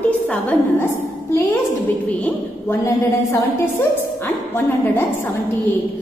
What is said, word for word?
seventy-seven is placed between one hundred seventy-six and one hundred seventy-eight.